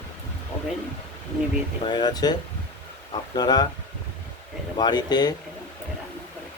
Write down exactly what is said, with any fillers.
Oven নিভিয়ে দেব হয়ে গেছে। আপনারা বাড়িতে